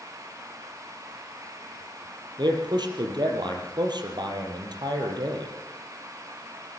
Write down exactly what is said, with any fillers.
It pushed the deadline closer by an entire day.